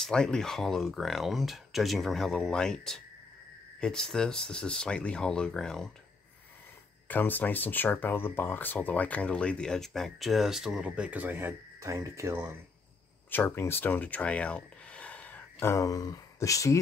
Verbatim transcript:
slightly hollow ground, judging from how the light hits this. This is slightly hollow ground. Comes nice and sharp out of the box, although I kind of laid the edge back just a little bit because I had time to kill and sharpening stone to try out. Um, the sheath